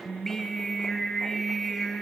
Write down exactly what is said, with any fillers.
(no speech)